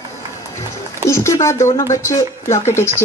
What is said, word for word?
इसके बाद दोनों बच्चे लॉकेट एक्सचेंज